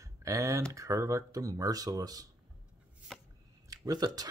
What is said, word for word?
And Karvak the Merciless with a